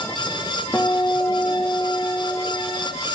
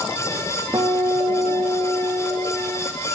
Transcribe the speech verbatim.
(no speech)